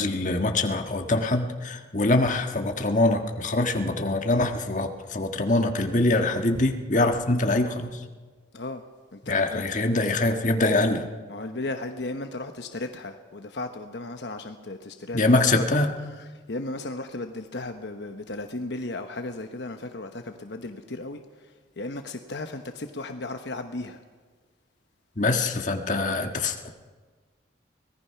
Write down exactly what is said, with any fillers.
الماتش مع قدام حد ولمح في بطرمانك، ما خرجش من بطرمانك، لمح في بط- في بطرمانك البليه الحديد دي، بيعرف ان انت لعيب خلاص. اه انت انت يعني يبدا يخاف، يبدا يقلق. ما هو البليه الحديد دي، يا اما انت رحت اشتريتها ودفعت قدامها مثلا عشان ت- تشتريها يا ما تاني، كسبتها. يا اما مثلا رحت بدلتها ب تلاتين بليه او حاجه زي كده، انا فاكر وقتها كانت بتتبدل بكتير قوي. يا اما كسبتها فانت كسبت واحد بيعرف يلعب بيها. بس فانت انت